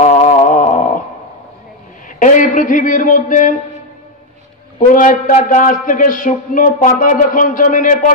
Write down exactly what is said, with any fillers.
এই পৃথিবীর মধ্যে কোন একটা গাছ থেকে শুকনো পাতা যখন জমিনে পড়ে